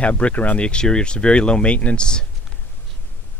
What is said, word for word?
have brick around the exterior. It's a very low maintenance